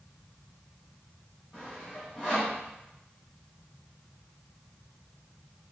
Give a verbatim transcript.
(no speech)